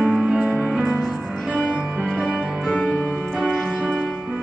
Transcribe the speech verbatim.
(no speech)